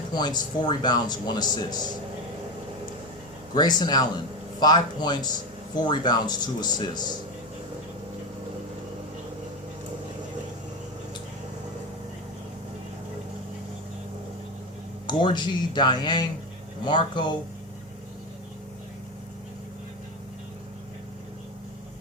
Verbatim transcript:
points, four rebounds, one assist. Grayson Allen, five points, four rebounds, two assists. Gorgui Dieng, Marco